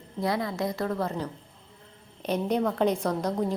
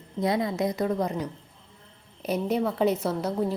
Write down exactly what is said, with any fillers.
ഞാൻ അദ്ദേഹത്തോട് പറഞ്ഞു, എൻ്റെ മക്കളെ, സ്വന്തം കുഞ്ഞു